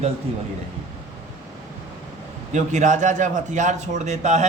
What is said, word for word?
गलती वही रही, क्योंकि राजा जब हथियार छोड़ देता है